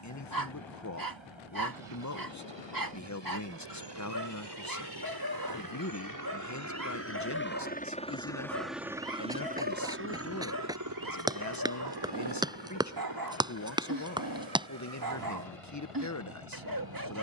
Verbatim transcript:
anything but crawl, want it the most, beheld wings sprouting out of her secret. Her beauty, enhanced by ingenuousness, is in Africa, and nothing is so adorable as a dazzling, innocent creature who walks alone, holding in her hand the key to paradise,